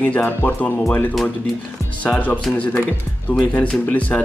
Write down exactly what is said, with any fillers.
যাওয়ার পর তোমার মোবাইলে তোমার যদি সার্চ অপশন এসে থাকে তুমি এখানে সিম্পলি সার্চ